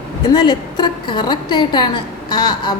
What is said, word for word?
എന്നാൽ എത്ര കറക്റ്റായിട്ടാണ് ആ